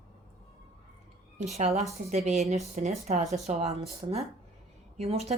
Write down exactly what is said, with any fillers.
İnşallah siz de beğenirsiniz taze soğanlısını. Yumurta